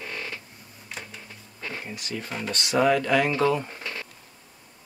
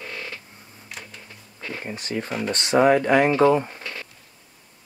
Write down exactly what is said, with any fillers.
You can see from the side angle